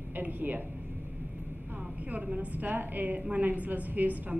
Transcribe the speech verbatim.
and here. Oh, kia ora, Minister. Uh, my name is Liz Hurst. I'm